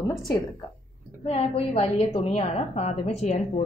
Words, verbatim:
ഒന്ന് ചെയ്തെടുക്കാം. അപ്പോൾ ഞാനിപ്പോൾ ഈ വലിയ തുണിയാണ് ആദ്യമേ ചെയ്യാൻ പോകുന്നത്.